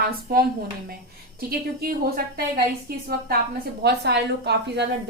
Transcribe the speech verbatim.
Transform होने में, ठीक है। क्योंकि हो सकता है गाइस कि इस वक्त आप में से बहुत सारे लोग काफी ज्यादा